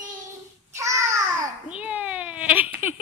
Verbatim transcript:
Yay!